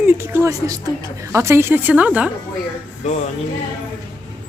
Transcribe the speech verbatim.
Які класні штуки. А це їхня ціна, так? Да? Да, вони...